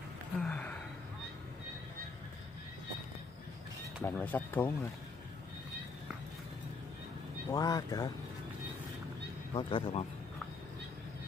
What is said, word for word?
Đành phải xách thốn rồi. Quá cỡ. Quá cỡ thật không?